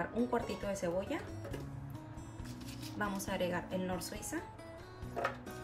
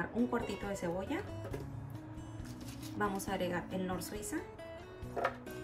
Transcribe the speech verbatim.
Un cuartito de cebolla. Vamos a agregar el Nor Suiza.